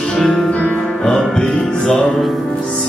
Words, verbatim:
Aby